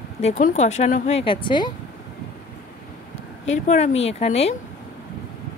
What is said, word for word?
দেখুন কষানো হয়ে গেছে। এরপর আমি এখানে